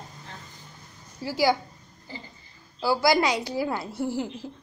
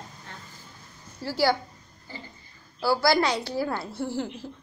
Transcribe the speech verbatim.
Look here. Open nicely, Mani.